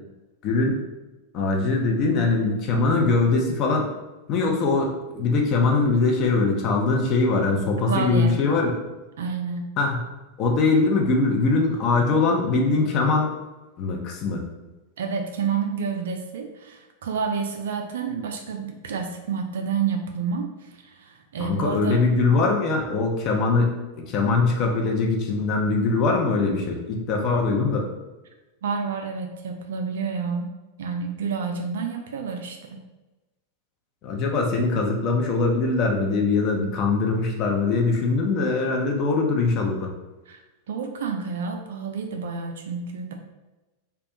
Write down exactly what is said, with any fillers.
Gülün ağacı dediğin yani kemanın gövdesi falan mı, yoksa o bir de kemanın bir de şey böyle çaldığın şeyi var yani sopası gibi bir Klavye. şey var ya. Aynen. Ha, o değil değil mi? Gül, gülün ağacı olan bildiğin keman mı kısmı? Evet, kemanın gövdesi. Klavyesi zaten başka bir plastik maddeden yapılma. E, bu Kanka öyle bir arada gül var mı ya? O kemanı keman çıkabilecek içinden bir gül var mı, öyle bir şey? İlk defa duydum da. var var, evet, yapılabiliyor ya. Yani gül ağacından yapıyorlar işte. Acaba seni kazıklamış olabilirler mi diye bir, ya da bir kandırmışlar mı diye düşündüm de herhalde doğrudur inşallah. Doğru kanka ya, pahalıydı bayağı çünkü.